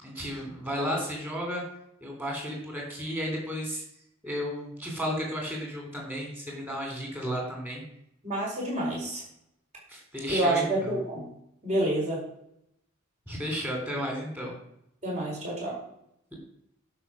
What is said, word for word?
A gente vai lá, você joga, eu baixo ele por aqui, aí depois eu te falo o que é que eu achei do jogo também. Você me dá umas dicas lá também. Massa demais. Eu Fechou acho que vai ser então. bom. Beleza. Fechou, até mais então. Até mais. Tchau, tchau.